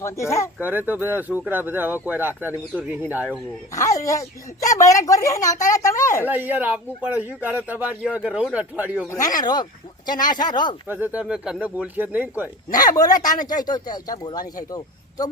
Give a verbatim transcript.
શાંતિ છે કરે તો બધા છોકરા બધા હવે કોઈ રાખતા નહીં. હું તો રીહીને આવ્યો હું. હા ક્યાં બૈરા ગોર રીહીને આવતા તમે? એટલે યાર આપવું પડે શું કરે તમારે જેવા રહું ને અઠવાડિયું. ના ના રોગ છે ના છે રોગ પછી તમે કન્ને બોલશે જ નહીં કોઈ. ના બોલે તાને ચાઈ તો ચા બોલવાની છે તો